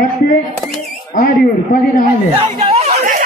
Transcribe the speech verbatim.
ஆரியூர் பதினாலு